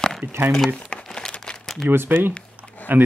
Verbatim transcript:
It came with U S B and